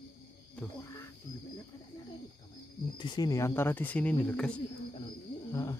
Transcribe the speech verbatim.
Tuh. Di sini, antara di sini nih loh guys. Heeh.